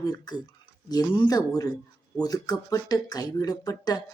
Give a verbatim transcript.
விற்கு எந்த ஒரு ஒதுக்கப்பட்ட கைவிடப்பட்ட